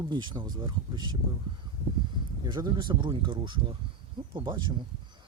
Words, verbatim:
клубнічного зверху прищепив. І вже дивлюся, брунька рушила. Ну, побачимо.